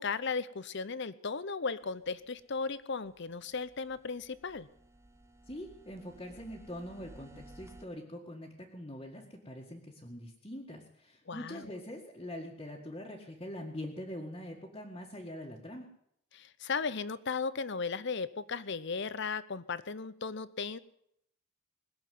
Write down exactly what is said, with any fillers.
enfocar la discusión en el tono o el contexto histórico, aunque no sea el tema principal? Sí, enfocarse en el tono o el contexto histórico conecta con novelas que parecen que son distintas. Muchas ¡Wow! veces la literatura refleja el ambiente de una época más allá de la trama. Sabes, he notado que novelas de épocas de guerra comparten un tono tenso